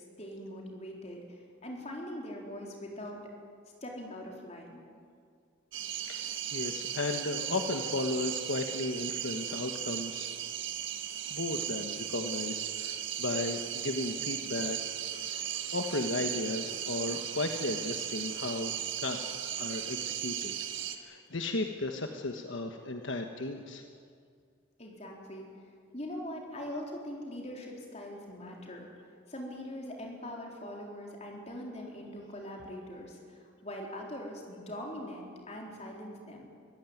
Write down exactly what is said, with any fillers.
staying motivated, and finding their voice without stepping out of line. Yes, and uh, often followers quietly influence outcomes more than recognized by giving feedback, offering ideas, or quietly adjusting how tasks are executed. They shape the success of entire teams. Exactly. You know what? I also think leadership styles matter. Some leaders empower followers and turn them into collaborators, while others dominate and silence them.